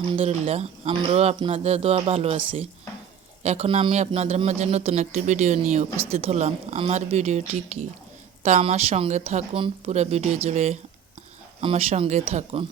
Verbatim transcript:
আলহামদুলিল্লাহ আমরাও আপনাদের দোয়া ভালো আছি। এখন আমি আপনাদের মাঝে নতুন একটি ভিডিও নিয়ে উপস্থিত হলাম। আমার ভিডিওটি কি তা আমার সঙ্গে থাকুন, পুরো ভিডিও জুড়ে আমার সঙ্গে থাকুন।